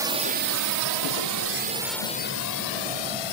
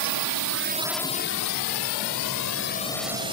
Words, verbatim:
(no speech)